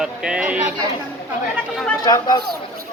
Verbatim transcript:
Okay. Shout out.